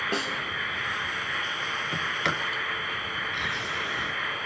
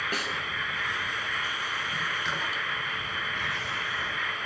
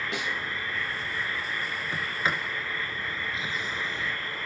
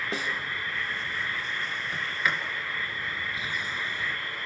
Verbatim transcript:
(no speech)